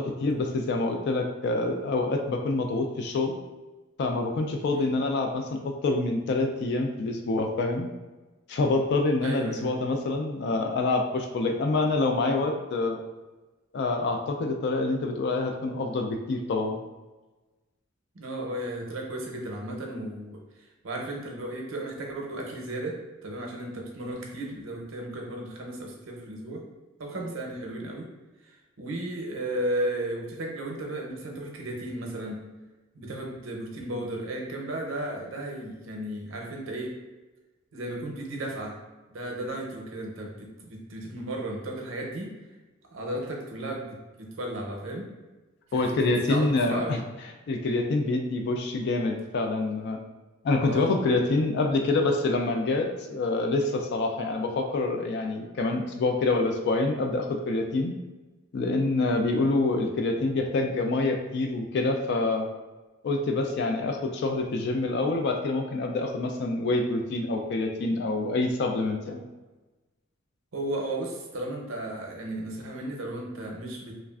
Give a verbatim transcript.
كتير، بس زي ما قلت لك آه، اوقات بكون مضغوط في الشغل، فما بكونش فاضي ان انا العب مثلا اكتر من ثلاث ايام في الاسبوع، فاهم؟ فبضطر ان انا ايوه الاسبوع ده مثلا آه، العب بوش بول ليج. اما انا لو معايا وقت آه، آه، اعتقد الطريقه اللي انت بتقول عليها هتكون افضل بكتير طبعا. اه اه هي طريقة كويسة جدا عامة و... وعارف انت اللي هو ايه، بتبقى محتاجة برضو اكل زيادة تمام عشان انت بتتمرن كتير، زي ما قلت لك ممكن اتمرن خمس او ست ايام في الاسبوع، او خمسة يعني حلوين قوي. و آه، وبتحتاج لو انت بقى مثلا تاخد كرياتين مثلا، بتاخد بروتين باودر ايا كان بقى، ده ده هي يعني عارف انت ايه، زي ما يكون بيدي دفعة. ده ده دايترو كده، انت بت بت بتتمرن بتاخد الحاجات دي، عضلاتك كلها بت بتولع بقى فاهم، هو فبتدي الكرياتين دفعة آه، قوي. الكرياتين بيدي بوش جامد فعلا. آه، انا كنت باخد اه كرياتين قبل كده، بس لما رجعت آه، لسه الصراحه يعني بفكر يعني كمان اسبوع كده ولا اسبوعين ابدا اخد كرياتين، لان بيقولوا الكرياتين بيحتاج ميه كتير وكده. فقلت بس يعني اخد شهر في الجيم الاول، وبعد كده ممكن ابدا اخد مثلا واي بروتين او كرياتين او اي سبلمنت يعني. هو هو بص، طالما انت يعني نصيحة مني، طالما انت مش